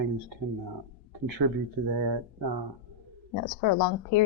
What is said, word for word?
things can uh, contribute to that. Uh, That's for a long period.